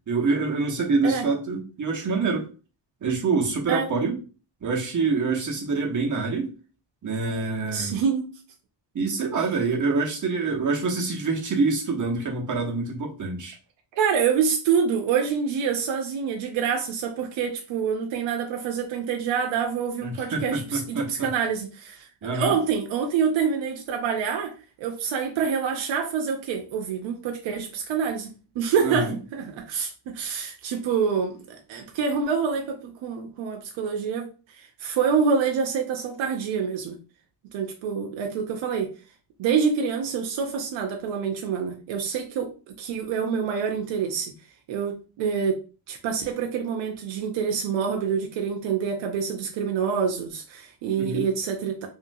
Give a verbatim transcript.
Eu, eu, eu não sabia desse É, fato e eu acho maneiro. Eu, tipo, super é, apoio. Eu acho que, eu acho que você se daria bem na área, né? sim. E sei lá, velho, eu, eu acho que seria, eu acho que você se divertiria estudando, que é uma parada muito importante. Cara, eu estudo hoje em dia sozinha, de graça, só porque, tipo, não tem nada pra fazer, tô entediada, ah, vou ouvir um podcast ps- de psicanálise. Aham. Ontem, ontem eu terminei de trabalhar, eu saí pra relaxar, fazer o quê? Ouvir um podcast de psicanálise. Aham. Tipo, é porque o meu rolê com a, com, com a psicologia foi um rolê de aceitação tardia mesmo. Então, tipo, é aquilo que eu falei. Desde criança eu sou fascinada pela mente humana. Eu sei que, eu, que é o meu maior interesse. Eu é, tipo, passei por aquele momento de interesse mórbido, de querer entender a cabeça dos criminosos e, e Uhum. etc e tal.